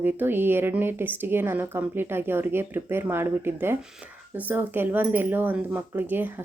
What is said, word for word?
ಆಗಿತ್ತು. ಈ ಎರಡನೇ ಟೆಸ್ಟಿಗೆ ನಾನು ಕಂಪ್ಲೀಟಾಗಿ ಅವರಿಗೆ ಪ್ರಿಪೇರ್ ಮಾಡಿಬಿಟ್ಟಿದ್ದೆ. ಸೊ ಕೆಲವೊಂದು ಎಲ್ಲೋ ಒಂದು ಮಕ್ಕಳಿಗೆ